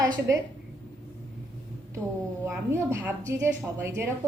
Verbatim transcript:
আসবে। তো আমিও ভাবছি যে সবাই যেরকম